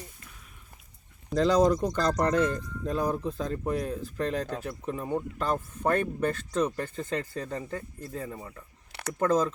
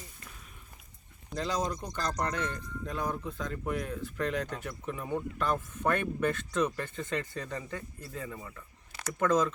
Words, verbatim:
నెల వరకు కాపాడే నెల వరకు సరిపోయే స్ప్రేలు అయితే చెప్పుకున్నాము. టాప్ ఫైవ్ బెస్ట్ పెస్టిసైడ్స్ ఏంటంటే ఇదే అన్నమాట ఇప్పటి వరకు.